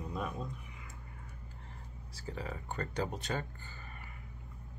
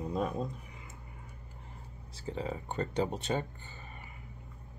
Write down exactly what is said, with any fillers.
on that one. Let's get a quick double check.